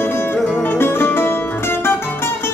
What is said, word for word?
(no speech)